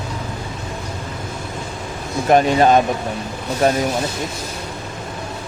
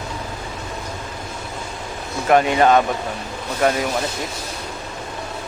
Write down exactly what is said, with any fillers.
Magkano inaabot nun? Magkano yung ano, switch?